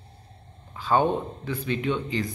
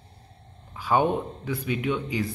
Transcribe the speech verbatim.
how this video is